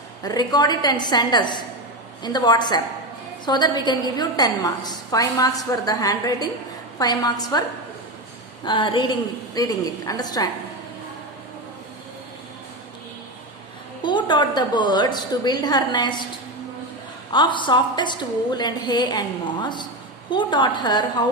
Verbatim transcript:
record it and send us in the WhatsApp, so that we can give you ten marks. five marks for the handwriting, five marks for uh, reading, reading it. Understand? Who taught the birds to build her nest? Of softest wool and hay and moss. Who taught her how